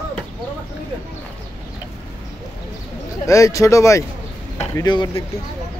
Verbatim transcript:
এই ছোট ভাই ভিডিও করতে একটু